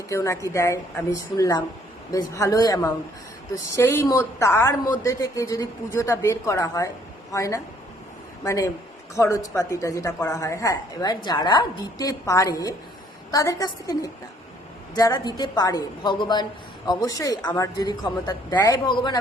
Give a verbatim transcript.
কেউ নাকি দেয়, আমি শুনলাম বেশ ভালোই অ্যামাউন্ট। তো সেই তার মধ্যে থেকে যদি পুজোটা বের করা হয়, হয় না মানে খরচপাতিটা যেটা করা হয়, হ্যাঁ এবার যারা দিতে পারে তাদের কাছ থেকে নিক না, যারা দিতে পারে। ভগবান অবশ্যই আমার যদি ক্ষমতা দেয় ভগবান